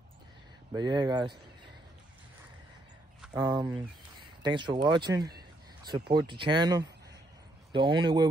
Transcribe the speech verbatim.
But yeah, guys, um, thanks for watching. Support the channel. The only way